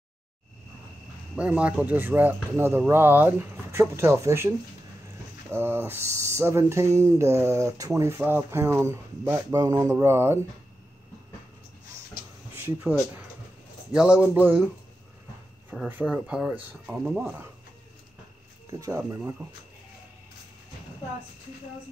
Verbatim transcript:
Buddy Michael just wrapped another rod for triple tail fishing. Uh, seventeen to twenty-five pound backbone on the rod. She put yellow and blue for her Fairhope Pirates alma mater. Good job, man, Michael. Class two thousand